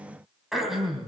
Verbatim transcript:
(no speech)